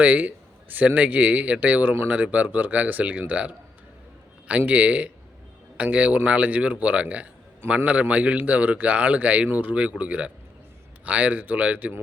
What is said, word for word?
சென்னைக்கு எட்டயபுரம் மன்னரை பார்ப்பதற்காக செல்கின்றார். அங்கே அங்கே ஒரு நாலஞ்சு பேர் போகிறாங்க. மன்னரை மகிழ்ந்து அவருக்கு ஆளுக்கு ஐநூறு ரூபாய் கொடுக்கிறார். ஆயிரத்தி தொள்ளாயிரத்தி